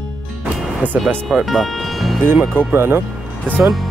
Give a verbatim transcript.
That's the best part, but this is my Cobra, no? This one?